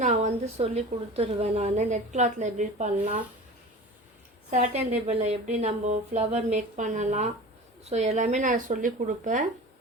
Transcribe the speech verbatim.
நான் வந்து சொல்லி கொடுத்துருவேன். நான் நெட் கிளாத்தில் எப்படி பண்ணலாம், சாட்டன் ரிப்பனில் எப்படி நம்ம ஃப்ளவர் மேக் பண்ணலாம், ஸோ எல்லாமே நான் சொல்லி கொடுப்பேன்.